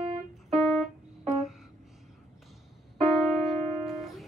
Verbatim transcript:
(no speech)